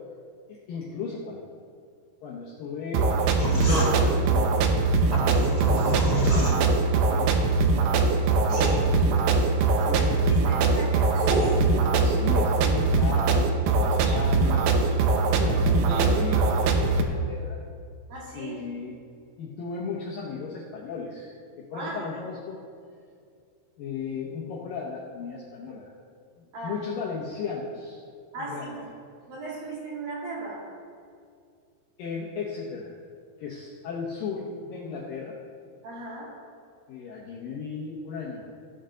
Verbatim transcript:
Incluso cuando, cuando estuve... ¿Ah, sí? Y, y tuve muchos amigos españoles. Y por eso también conozco eh, un poco la, la comunidad española. Ah. Muchos valencianos. ¿Ah, sí? ¿Dónde estuviste en Inglaterra? En Exeter, que es al sur de Inglaterra. Ajá. Y allí viví un año.